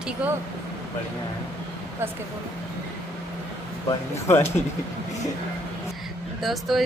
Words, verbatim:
ठीक हो? बढ़िया है। बस के बोलो। बढ़िया वाली। दोस्तों